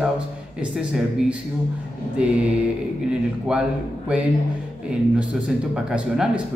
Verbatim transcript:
este servicio de, en el cual pueden en nuestros centros vacacionales